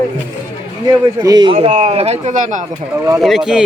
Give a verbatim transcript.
কি